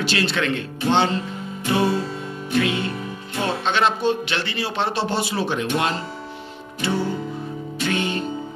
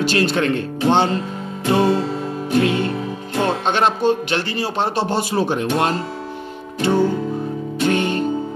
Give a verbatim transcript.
Change करेंगे, one two three four. अगर आपको जल्दी नहीं हो पा रहा तो आप बहुत स्लो करें, वन टू